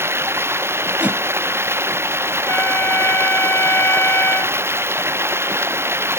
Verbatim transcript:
(no speech)